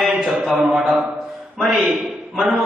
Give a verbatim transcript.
చెప్తాం అన్నమాట. మరి మనం